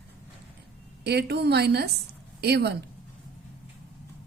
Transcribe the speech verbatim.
A to minus A one.